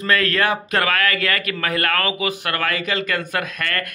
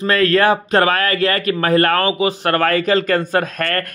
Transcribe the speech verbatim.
में यह करवाया गया कि महिलाओं को सर्वाइकल कैंसर है